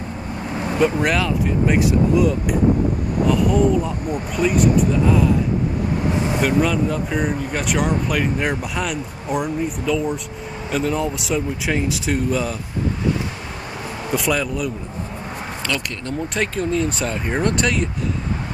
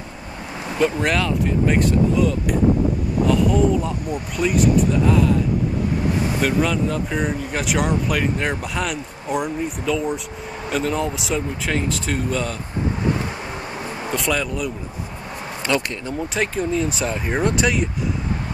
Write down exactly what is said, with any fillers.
But in reality, it makes it look a whole lot more pleasing to the eye than running up here and you got your armor plating there behind or underneath the doors, and then all of a sudden we change to uh, the flat aluminum. Okay, and I'm going to take you on the inside here. I'm going to tell you